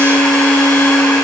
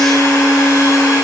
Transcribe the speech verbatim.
(no speech)